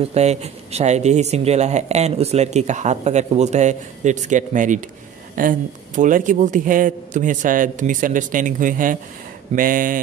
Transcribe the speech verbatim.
होता है शायद यही सिंड्रेला है। एंड उस लड़की का हाथ पकड़ के बोलता है लेट्स गेट मैरिड। एंड वो लड़की बोलती है तुम्हें शायद मिसअंडरस्टैंडिंग हुई है, मैं